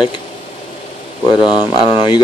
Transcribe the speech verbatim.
But um, I don't know. You